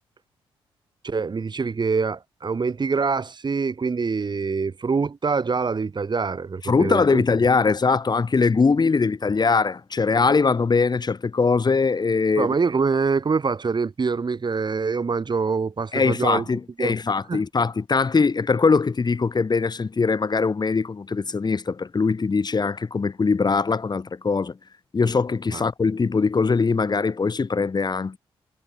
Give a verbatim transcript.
Cioè, mi dicevi che a- aumenti i grassi, quindi frutta già la devi tagliare, perché Frutta la devi te... tagliare, esatto, anche i legumi li devi tagliare, cereali vanno bene, certe cose, No, e, ma io come, come faccio a riempirmi che io mangio pasta e e fagioli infatti, tutti i e giorni? infatti, infatti, tanti, è per quello che ti dico che è bene sentire magari un medico nutrizionista, perché lui ti dice anche come equilibrarla con altre cose. Io so che chi fa Ah, quel tipo di cose lì magari poi si prende anche.